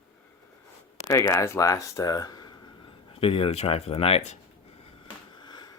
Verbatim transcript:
Hey guys, last uh, video to try for the night.